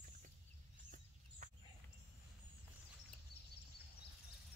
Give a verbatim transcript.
(no speech)